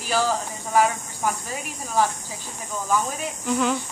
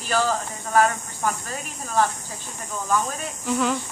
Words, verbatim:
feel there's a lot of responsibilities and a lot of protections that go along with it. Mm-hmm.